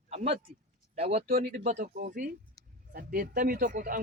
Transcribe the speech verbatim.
ammatti daawwattoonni dhibba tokkoo fi saddeettamii tokko ta'an